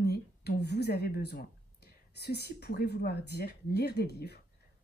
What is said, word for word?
dont vous avez besoin. Ceci pourrait vouloir dire lire des livres,